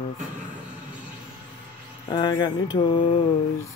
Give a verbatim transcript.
I got new toys.